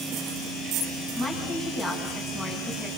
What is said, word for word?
My cleaning the office next morning prepared